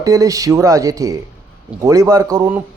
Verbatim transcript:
पटेल शिवराज येथे गोळीबार करून